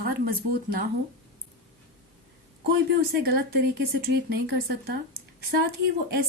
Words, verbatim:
और मजबूत ना हो, कोई भी उसे गलत तरीके से ट्रीट नहीं कर सकता, साथ ही वो ऐसे